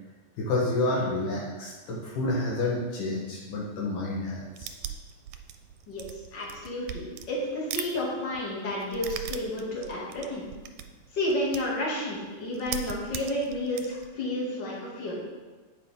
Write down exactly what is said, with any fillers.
because you are relaxed. The food hasn't changed, but the mind has. Yes, absolutely. It's the state of mind that gives flavor to everything. See, when you're rushing, even your favorite meals feels like a fuel.